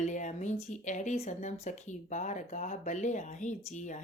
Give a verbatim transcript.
मुंहिंजी अहिड़ी संदम सखी बार गाह भले आहे जी आहे।